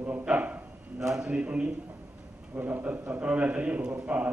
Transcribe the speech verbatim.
గొప్ప దార్శనికుడిని, ఒక గొప్ప తత్వవేత్తని, ఒక గొప్ప